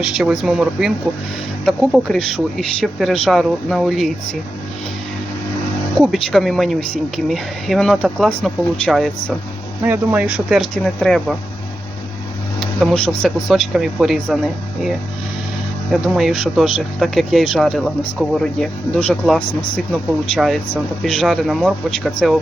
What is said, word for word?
Ще візьму морквинку, таку покришу і ще пережару на олійці кубичками манюсінькими. І воно так класно виходить. Ну, я думаю, що терті не треба, тому що все кусочками порізане. І я думаю, що теж, так як я і жарила на сковороді, дуже класно, ситно виходить. Та піджарена морквочка, це